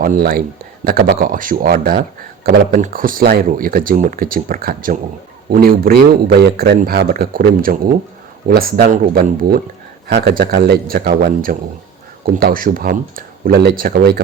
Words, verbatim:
online dah kabaka asu order kabalapen khuslai ro ya ka jingmut ke jing perkat jong u uni ubreu ubaya kren bhabat ka kurim jong u ulas dang ro ban but ha ka jakalet jakawan jong u kum tau shubham ula let chakawai